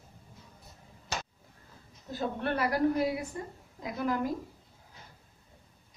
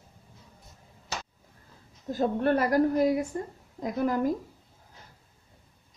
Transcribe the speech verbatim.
তো সবগুলো লাগানো হয়ে গেছে। এখন আমি